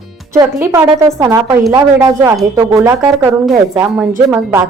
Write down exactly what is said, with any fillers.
चकली पाडत असताना पहिला वेढा जो आहे तो गोलाकार करून घ्यायचा, म्हणजे मग बाकी